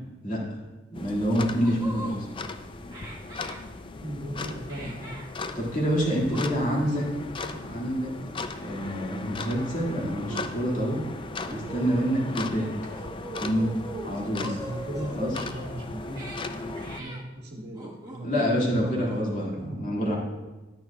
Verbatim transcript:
لا ما اللي هو ما تقلش منه خالص. طب كده يا باشا انت كده عندك عندك مسلسل انا مش هقولك اهو استنى منك فيدباك انه على طول خلاص. لا يا باشا لو كده خلاص بقى